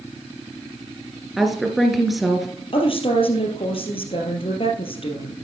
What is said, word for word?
As for Frank himself, other stars in their courses governed Rebecca's doing.